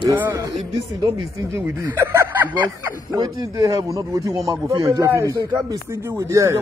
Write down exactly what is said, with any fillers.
Uh, if this thing, don't be stingy with it. Because waiting there will not be waiting one man go feel enjoy finish. So you can't be stingy with it. Yeah.